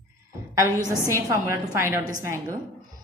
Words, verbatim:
I will use the same formula to find out this angle.